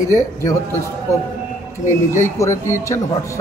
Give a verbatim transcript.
যেহেতু তিনি নিজেই করে দিয়েছেন হোয়াটসঅ্যাপ